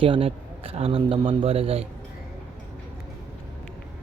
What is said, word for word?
অনেক আনন্দ, মন ভরে যায়।